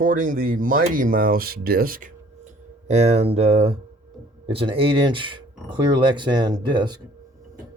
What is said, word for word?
Porting the Mighty Mouse disc, and uh, it's an eight inch clear Lexan disc.